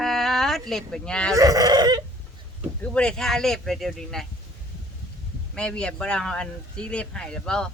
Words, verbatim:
เล็บเป็นยาวเลยคือบริท่าเล็บเลยเดี๋ยวนี้นะแม่เวียดบริหารอันซีเล็บหายหรือเปล่า